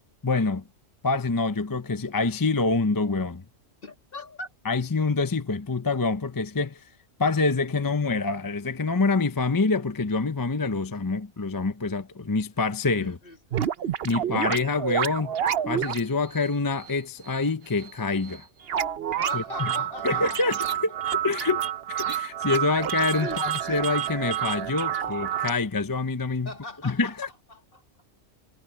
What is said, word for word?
Bueno, parce, no, yo creo que sí. Ahí sí lo hundo, weón. Ahí sí hundo ese hijo de puta, weón, porque es que, parce, desde que no muera, desde que no muera mi familia, porque yo a mi familia los amo, los amo pues a todos, mis parceros, mi pareja, weón, parce, si eso va a caer una ex ahí, que caiga. Si eso va a caer un parcero ahí que me falló, que caiga, eso a mí no me importa.